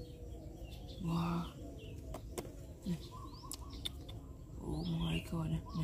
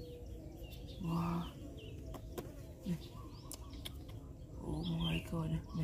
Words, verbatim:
Wow. Oh my god.